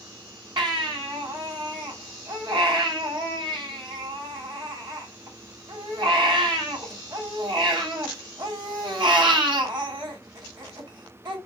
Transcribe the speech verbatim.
(no speech)